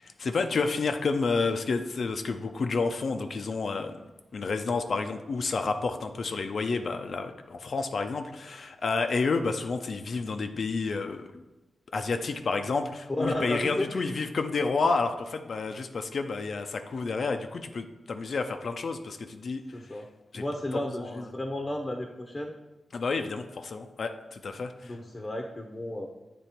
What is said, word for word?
C'est pas, tu vas finir comme euh, parce que c'est parce que beaucoup de gens font, donc ils ont euh, une résidence par exemple où ça rapporte un peu sur les loyers, bah, là en France par exemple, Euh, et eux, bah souvent tu sais, ils vivent dans des pays euh, asiatiques par exemple où ils payent rien du tout, ils vivent comme des rois, alors qu'en fait bah juste parce que bah il y a ça couvre derrière et du coup tu peux t'amuser à faire plein de choses parce que tu te dis C'est ça. j'ai Moi, c'est pas l'Inde. Je besoin. vise vraiment l'Inde l'année prochaine. Ah bah oui évidemment forcément, ouais tout à fait. Donc, c'est vrai que bon. euh,